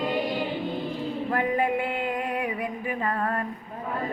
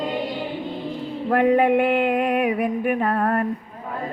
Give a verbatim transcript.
வள்ளலே வென்று நான்